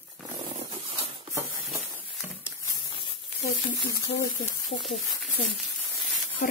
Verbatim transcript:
Потім із великих таких